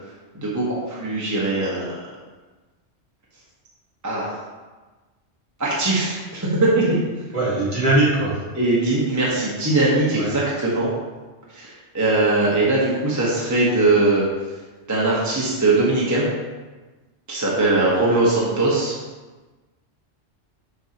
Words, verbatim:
de beaucoup plus, je dirais, heu ah, actif Ouais, il est dynamique, quoi. et dy merci, dynamique Ouais. exactement. Heu et là, du coup, ça serait de d'un artiste dominicain qui s'appelle, heu, Romeo Santos.